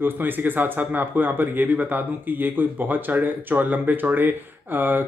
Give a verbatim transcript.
दोस्तों इसी के साथ साथ मैं आपको यहाँ पर ये भी बता दूं कि ये कोई बहुत चौड़े चौ, लंबे चौड़े